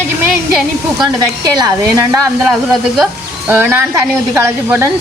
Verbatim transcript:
ஜெனிப்பு கொண்டு வைக்கல அது என்னண்டா அந்த அசுரத்துக்கு நான் தண்ணி ஊற்றி களைச்சி போட்டேன்